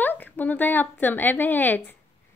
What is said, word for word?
Bak bunu da yaptım. Evet.